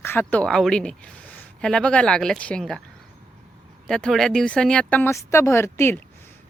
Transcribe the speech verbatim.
खातो आवडीने. ह्याला बघा लागल्यात शेंगा, त्या थोड्या दिवसांनी आता मस्त भरतील